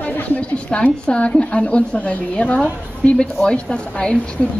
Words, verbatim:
Ich möchte Dank sagen an unsere Lehrer, die mit euch das einstudieren.